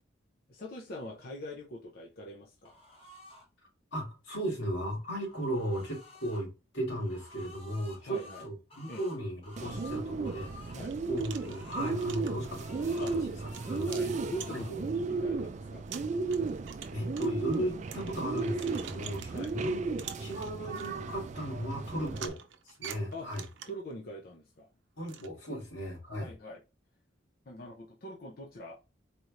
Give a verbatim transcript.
サトシさんは海外旅行とか行かれますか？あ、そうですね。若い頃は結構行ってたんですけれども、ちょっはいはい。と向こうに旅行してたところで、こう、はい、あの、楽しかった思い出があるんで、さあの、はい、行かれたんですか？えっと、いろいろ行ったことあるんですけれども、はい。一番長かったのはトルコですね。あ、はい。トルコに行かれたんですか？トルコ、そうですね。はい。はいはい。ななるほど。トルコどちら？